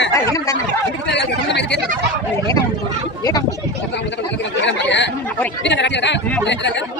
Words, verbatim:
ஏகம் ஏகம்